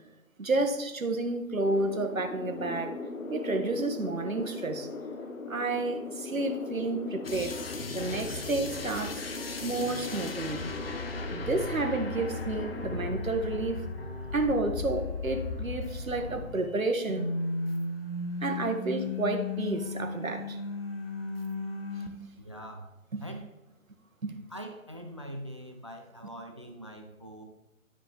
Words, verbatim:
Just choosing clothes or packing a bag, it reduces morning stress. I sleep feeling prepared. The next day starts more smoothly. This habit gives me the mental relief and also it gives like a preparation and I feel quite peace after that. Yeah, and I end my day by avoiding my phone